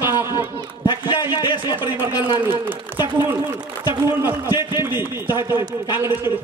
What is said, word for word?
ढकिया देश में परिवर्तन मानी चकुन चकुन में स्टेट पुली चाहे तो कांग्रेस